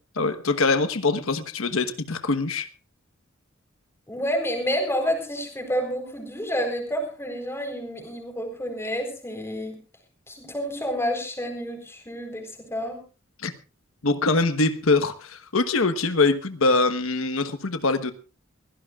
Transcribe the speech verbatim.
Ah ouais, toi carrément tu pars du principe que tu vas déjà être hyper connu. Ouais, mais même en fait, si je fais pas beaucoup de vues, j'avais peur que les gens ils, m- ils me reconnaissent et qu'ils tombent sur ma chaîne YouTube, et cetera. Donc quand même des peurs. Ok, ok, bah écoute, bah hum, trop cool de parler de